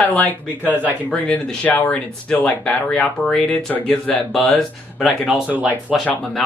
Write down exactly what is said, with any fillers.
I like because I can bring it into the shower and it's still like battery operated, so it gives that buzz, but I can also like flush out my mouth